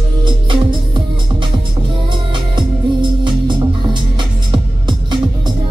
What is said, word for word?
(no speech)